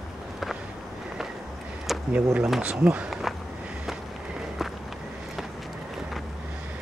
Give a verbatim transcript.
Mi auguro la sono.